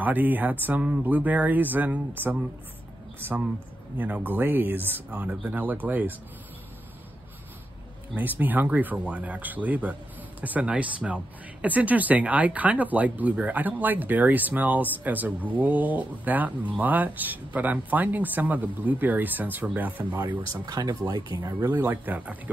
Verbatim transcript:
Audie had some blueberries and some, some, you know, glaze on it, vanilla glaze. It makes me hungry for one, actually, but it's a nice smell. It's interesting. I kind of like blueberry. I don't like berry smells as a rule that much, but I'm finding some of the blueberry scents from Bath and Body Works I'm kind of liking. I really like that. I think